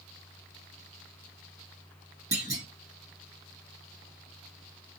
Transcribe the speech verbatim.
(no speech)